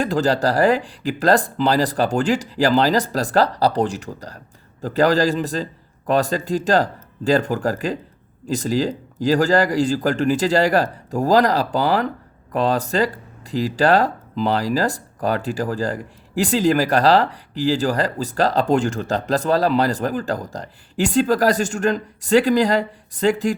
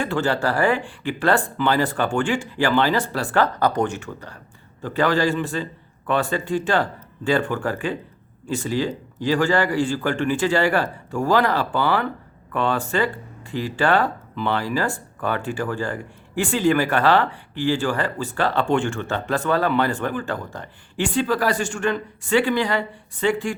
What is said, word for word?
सिद्ध हो जाता है कि प्लस माइनस का अपोजिट या माइनस प्लस का अपोजिट होता है। तो क्या हो जाएगा इसमें से कॉसेक थीटा देयरफॉर करके, इसलिए ये हो जाएगा इज इक्वल टू नीचे जाएगा तो one upon cosec theta minus cot theta हो जाएगा। इसीलिए मैं कहा कि ये जो है उसका अपोजिट होता है, प्लस वाला माइनस वाला उल्टा होता है। इसी प्रकार से स्टूडेंट सेक में है, सेक थीटा